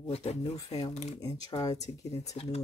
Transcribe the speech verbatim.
with a new family and tried to get into New